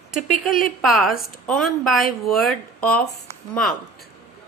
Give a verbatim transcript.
typically passed on by word of mouth.